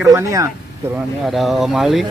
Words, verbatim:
Germania. Germania ada Om Ali.